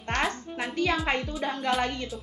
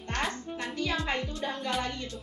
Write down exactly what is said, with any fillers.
tas, nanti yang kayak itu udah enggak lagi gitu.